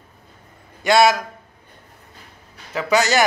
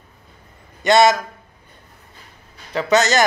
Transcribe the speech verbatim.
Yar, coba ya.